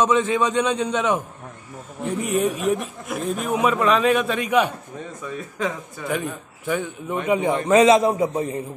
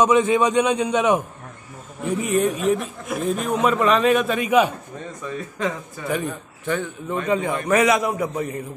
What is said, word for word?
अपने सेवा देना जिंदा रहो। ये भी ये ये भी ये भी उम्र बढ़ाने का तरीका। चलिए चलिए लोटा ले आओ, मैं लाता हूँ डब्बा यहीं।